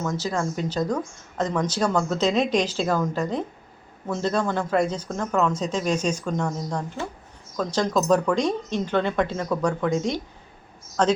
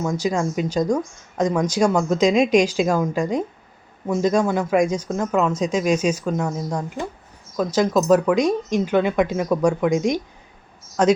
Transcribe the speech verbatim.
మంచిగా అనిపించదు. అది మంచిగా మగ్గుతేనే టేస్టీగా ఉంటుంది. ముందుగా మనం ఫ్రై చేసుకున్న ప్రాన్స్ అయితే వేసేసుకున్నాను నేను. దాంట్లో కొంచెం కొబ్బరి పొడి, ఇంట్లోనే పట్టిన కొబ్బరి పొడిది, అది